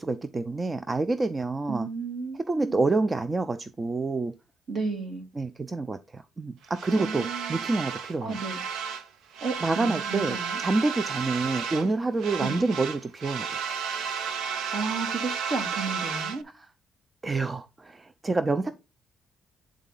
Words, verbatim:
수가 있기 때문에 알게 되면 해 보면 또 음. 어려운 게 아니어 가지고 네. 네 괜찮은 것 같아요. 음. 아 그리고 또 루틴이 하나 더 아 필요해요. 네. 어 네. 마감할 때 뭔가요? 잠들기 전에 오늘 하루를 네. 완전히 머리를 좀 비워야 돼요. 아 그게 쉽지 않겠는데요. 돼요. 제가 명상